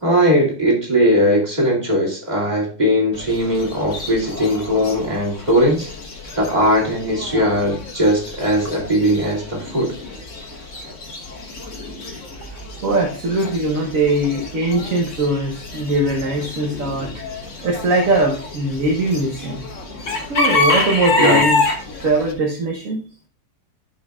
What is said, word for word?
Ah, it, Italy, uh, excellent choice. I have been dreaming of visiting Rome and Florence. The art and history are just as appealing as the food. Oh, absolutely. You know, the ancient ruins, the Renaissance art. It's like a living museum. So, what about Yeah. your travel destination?